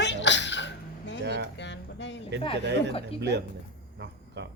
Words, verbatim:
จะเป็นจะได้นั่นเรื่องหนึ่งเนาะก็